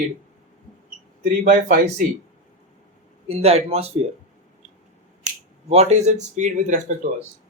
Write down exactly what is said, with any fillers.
three by five c in the atmosphere. What is its speed with respect to us?